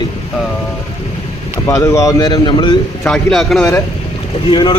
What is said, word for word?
അപ്പോൾ അത് ആവുന്നേരം നമ്മൾ ചാക്കിലാക്കണ വരെ ജീവനോട്